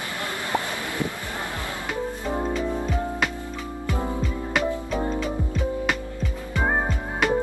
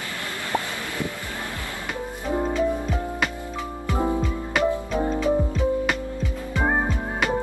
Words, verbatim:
(no speech)